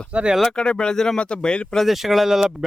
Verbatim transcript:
sir ಎಲ್ಲ ಕಡೆ ಬೆಳೆದಿರೋ ಮತ್ತೆ ಬಯಲು ಪ್ರದೇಶಗಳಲ್ಲೆಲ್ಲ